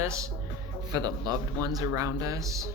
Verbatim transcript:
us, for the loved ones around us.